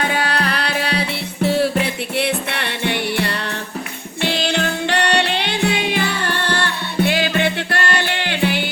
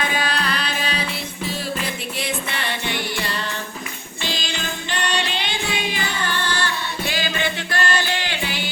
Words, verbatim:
ఆరాధిస్తూ బ్రతికేస్తానయ్యా. నేనుండాలేనయ్యా, ఏ బ్రతుకాలేనయ్యా.